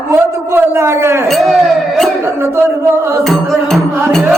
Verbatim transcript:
పోతుకోలాగా కన్నతోని రోజు